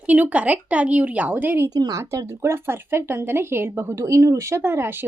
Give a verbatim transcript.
ಇನ್ನು ಕರೆಕ್ಟಾಗಿ ಇವ್ರು ಯಾವುದೇ ರೀತಿ ಮಾತಾಡಿದ್ರು ಕೂಡ ಪರ್ಫೆಕ್ಟ್ ಅಂತಲೇ ಹೇಳಬಹುದು. ಇನ್ನು ವೃಷಭ ರಾಶಿ